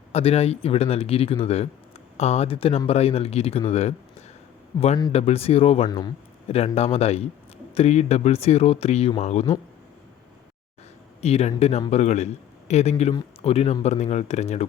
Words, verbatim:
അതിനായി ഇവിടെ നൽകിയിരിക്കുന്നത് ആദ്യത്തെ നമ്പറായി നൽകിയിരിക്കുന്നത് വൺ ഡബിൾ സീറോ വണ്ണും രണ്ടാമതായി ത്രീ ഡബിൾ സീറോ ത്രീയുമാകുന്നു. ഈ രണ്ട് നമ്പറുകളിൽ ഏതെങ്കിലും ഒരു നമ്പർ നിങ്ങൾ തിരഞ്ഞെടുക്കുക.